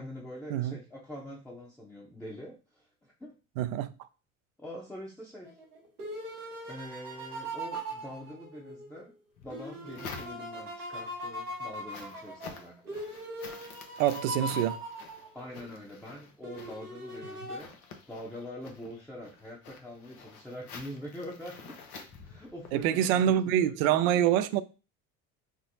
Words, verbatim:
kendini Hı böyle hı. şey Aquaman falan sanıyor deli. Ondan sonra işte şey eee, o dalgalı denizde babam beni elinden çıkarttı dalgaların içerisine bıraktı. Attı seni suya. Aynen öyle. Ben o dalgalı denizde dalgalarla boğuşarak, hayatta kalmaya çalışarak yüzmeyi öğrendim. O E peki sen de bu fırtınada. bir travmaya yol açmadı